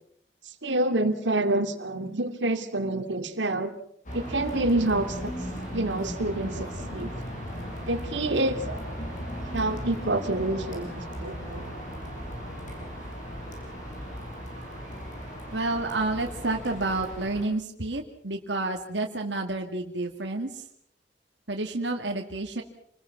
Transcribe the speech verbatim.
Still, when parents um, teachers communicate well, it can really help suc- you know students succeed. The key is healthy cooperation. Well, uh, let's talk about learning speed because that's another big difference. Traditional education